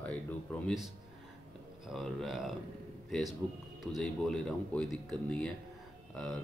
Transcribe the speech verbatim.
I do promise. और Facebook तुझे ही बोल रहा हूँ, कोई दिक्कत नहीं है। और